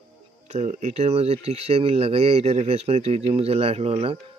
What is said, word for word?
তো এটার মাঝে ঠিক সে আমি লাগাইয়া এটারে ফেস মারি তুই দিমু যে লাশ ললা